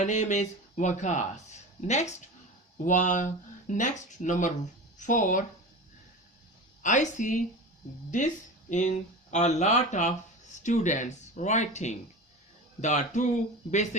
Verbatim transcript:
My name is Waqas. Next, wa next number four. I see this in a lot of students writing. The two basic